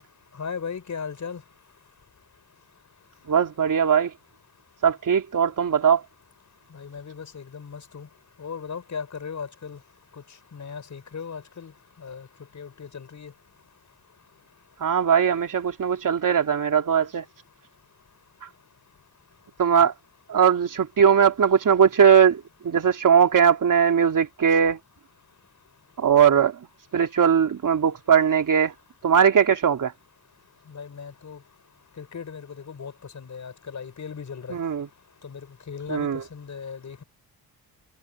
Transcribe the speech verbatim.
हाय भाई, क्या हाल चाल। बस बढ़िया भाई। सब ठीक तो, और तुम बताओ। भाई मैं भी बस एकदम मस्त हूँ। और बताओ क्या कर रहे हो आजकल। कुछ नया सीख रहे हो आजकल। अ, छुट्टियाँ उट्टियाँ चल रही है। हाँ भाई, हमेशा कुछ ना कुछ चलता ही रहता है मेरा तो ऐसे। तुम और छुट्टियों में अपना कुछ ना कुछ जैसे शौक है अपने म्यूजिक के और स्पिरिचुअल बुक्स पढ़ने के। तुम्हारे क्या क्या शौक है? भाई मैं तो क्रिकेट मेरे को देखो बहुत पसंद है। आजकल आईपीएल भी चल रहा है। हम्म। तो मेरे को खेलना भी हम्म। पसंद है, देखना